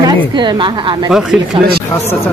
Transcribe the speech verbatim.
كلام. خاصة